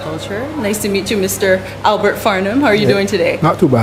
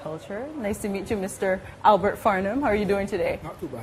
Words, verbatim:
Culture. Nice to meet you, Mister Albert Farnham. How are you yeah, doing today? Not too bad.